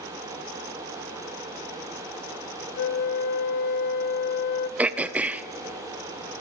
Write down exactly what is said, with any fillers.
(no speech)